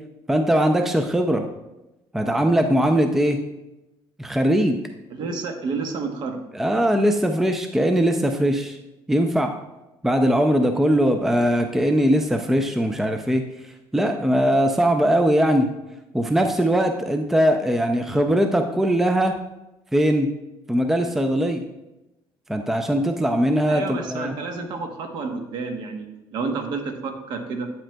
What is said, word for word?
فانت ما عندكش الخبره، فتعاملك معامله ايه؟ الخريج. اللي لسه اللي لسه متخرج. اه لسه فريش، كاني لسه فريش. ينفع بعد العمر ده كله ابقى كاني لسه فريش ومش عارف ايه؟ لا، ما صعب قوي يعني. وفي نفس الوقت انت يعني خبرتك كلها فين؟ في مجال الصيدليه، فانت عشان تطلع منها ايوه، بس ما انت تبقى. لازم تاخد خطوه لقدام، يعني لو انت فضلت تفكر كده